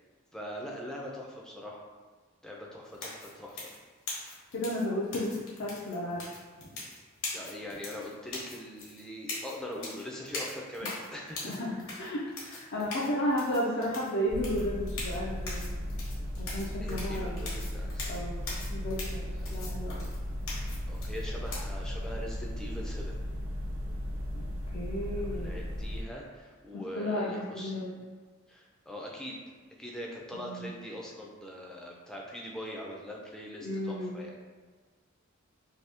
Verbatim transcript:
فلا اللعبة تحفة بصراحة. لعبة تحفة تحفة تحفة. كده انا زودت الليست بتاعتي في الالعاب. يعني يعني انا قلت لك اللي اقدر اقوله، لسه في اكتر كمان. انا حاسه ان انا هبدا بصراحه في ايه مش عارفه. هي شبه شبه ريزيدنت ايفل سبعة. اوكي لعبتيها و اه اكيد اكيد هي كانت طالعه ترندي اصلا، بتاع بيودي باي عمل لها بلاي ليست تحفه يعني.